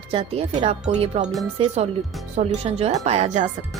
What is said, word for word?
जाती है, फिर आपको ये प्रॉब्लम से सॉल्यूशन जो है पाया जा सकता है।